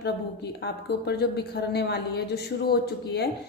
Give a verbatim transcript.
प्रभु की आपके ऊपर जो बिखरने वाली है, जो शुरू हो चुकी है,